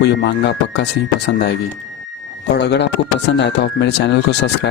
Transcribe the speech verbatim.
आपको ये मांगा पक्का से ही पसंद आएगी। और अगर आपको पसंद आए तो आप मेरे चैनल को सब्सक्राइब